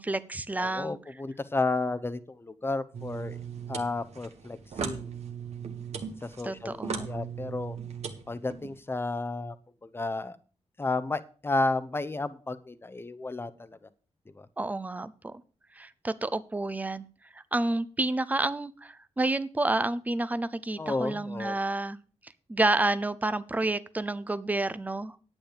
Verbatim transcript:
Flex Oo, lang. pupunta sa ganitong lugar for, ah, for flexing sa social Totoo. media. Pero pagdating sa kumbaga, ah, mai ah, maiambag nila, eh, wala talaga, 'di ba? Oo nga po, totoo po 'yan. Ang pinaka ang ngayon po, ah, ang pinaka nakikita ko Oo, lang na oo. gaano parang proyekto ng gobyerno